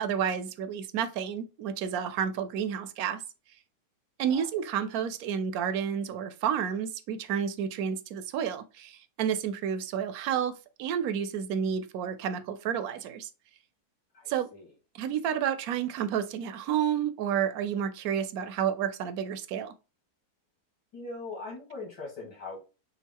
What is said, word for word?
otherwise release methane, which is a harmful greenhouse gas. And using compost in gardens or farms returns nutrients to the soil. And this improves soil health and reduces the need for chemical fertilizers. I So, see. have you thought about trying composting at home, or are you more curious about how it works on a bigger scale? You know, I'm more interested in how